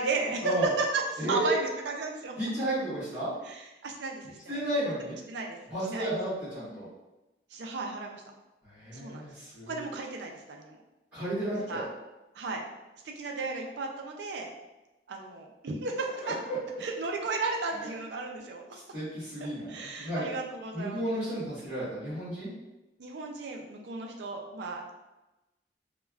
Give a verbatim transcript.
で、甘いめっちゃ感じなんですよ。ヒッチハイクとかした？あ、してないです。してないのに？してないです。バス代払ってちゃんと。し、はい、払いました。そうなんです。お金も借りてないです、誰にも。借りてなくて？はい。素敵な出会いがいっぱいあったので、あの、乗り越えられたっていうのがあるんですよ。素敵すぎる。ありがとうございます。向こうの人に助けられた。日本人？日本人、向こうの人、まあ、